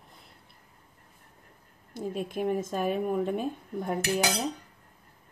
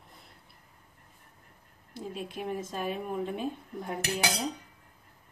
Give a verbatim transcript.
ये देखिए मैंने सारे मोल्ड में भर दिया है।